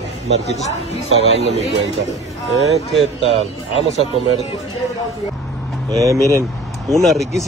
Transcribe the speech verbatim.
Marquitos pagando mi cuenta. Eh, ¿qué tal? Vamos a comer. Eh, miren, una riquísima.